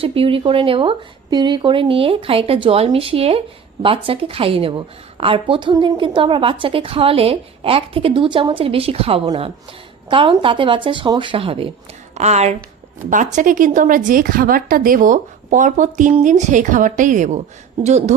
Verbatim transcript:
Puree করে নেব। Puree করে নিয়ে খানিকটা জল মিশিয়ে বাচ্চাকে খাইয়ে নেব। আর প্রথম দিন কিন্তু আমরা বাচ্চাকে খাওয়ালে এক থেকে দু চামচের বেশি খাওয়াবো না, কারণ তাতে বাচ্চার সমস্যা হবে। আর বাচ্চাকে কিন্তু আমরা যে খাবারটা দেব পরপর তিন দিন সেই খাবারটাই দেব।